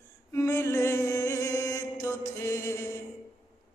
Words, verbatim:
मिले तो थे